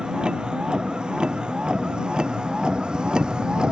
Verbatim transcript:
(no speech)